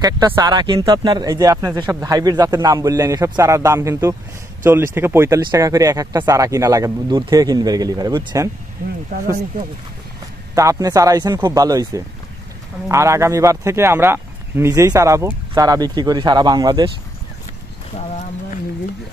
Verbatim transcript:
একটা চারা কিন্তু আপনার এই যে আপনার যেসব হাইব্রিড জাতের নাম বললেন এসব চারার দাম কিন্তু চল্লিশ থেকে পঁয়তাল্লিশ টাকা করে এক একটা চারা কিনা লাগে, দূর থেকে কিনবে গেলে পারে, বুঝছেন? তা আপনি চারাইছেন, খুব ভালো হয়েছে। আর আগামীবার থেকে আমরা নিজেই চারাবো, চারা বিক্রি করি সারা বাংলাদেশ।